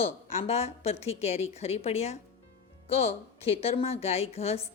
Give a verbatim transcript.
આંબા પરથી કેરી ખરી પડ્યા. ક ખેતરમાં ગાય ઘાસ